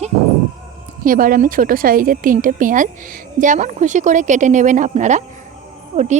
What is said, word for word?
এবার আমি ছোট সাইজের তিনটে পেঁয়াজ যেমন খুশি করে কেটে নেবেন আপনারা, ওটি